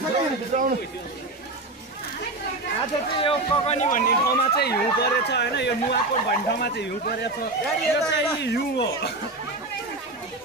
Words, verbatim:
आज चाहिँ यो ककनी भन्ने ठाउँमा चाहिँ हिउँ परेछ हैन यो नुवाकोट भन्ने ठाउँमा चाहिँ हिउँ परेछ यो चाहिँ हिउँ हो